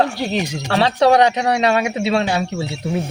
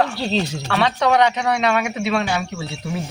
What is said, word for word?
আমার তো আবার আঠা নয় না, আমাকে তো দিমাগ না। আমি কি বলছি, তুমি